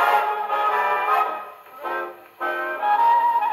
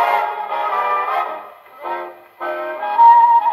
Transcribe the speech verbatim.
(no speech)